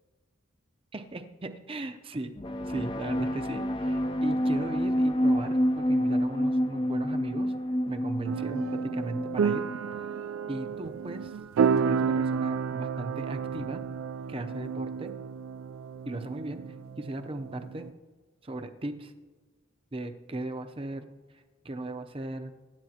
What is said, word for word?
Sí, sí, la verdad es que sí. Y quiero ir y probar porque me invitaron unos muy buenos amigos, me convencieron prácticamente para ir. Y tú, pues, eres una persona bastante activa que hace deporte y lo hace muy bien. Quisiera preguntarte sobre tips de qué debo hacer, qué no debo hacer.